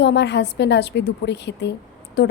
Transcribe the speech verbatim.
তো আমার হাজব্যান্ড আসবে দুপুরে খেতে।